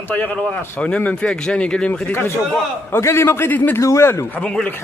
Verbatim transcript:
نطيق الوراس. هو نمم فيك جاني قال لي ما بغيتي تمدلو. قال لي ما بغيتي تمدلو والو. حاب نقول لك